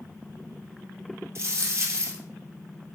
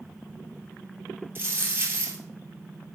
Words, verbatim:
(no speech)